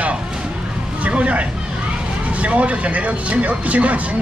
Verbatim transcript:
啊，一千块钱，一千块我就先给你，一千六，一千块钱。